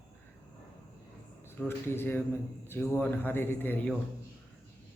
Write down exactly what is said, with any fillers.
સૃષ્ટિ છે, જીવો અને સારી રીતે રહ્યો.